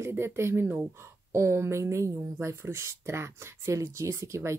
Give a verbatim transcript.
Ele determinou, homem nenhum vai frustrar. Se ele disse que vai